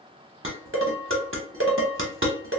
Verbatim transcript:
(no speech)